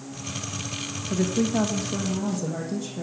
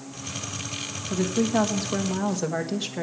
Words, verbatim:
for the three thousand square miles of our district.